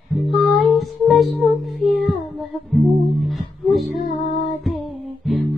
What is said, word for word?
عايش مشغول فيها محبوب مش عادي.